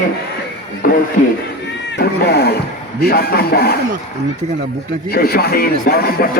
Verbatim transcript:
গোলকি football সাত নম্বর সেই সঠিক বারো নম্বর